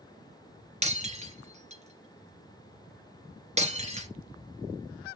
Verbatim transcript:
(no speech)